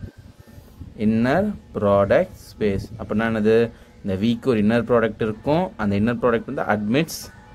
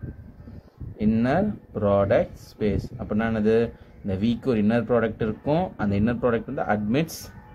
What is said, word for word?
inner product space அப்படின்னா என்னது, இந்த விக்கு ஒரு இன்னர் ப்ராடக்ட் இருக்கும், அந்த இன்னர் ப்ராடக்ட் வந்து அட்மிட்ஸ்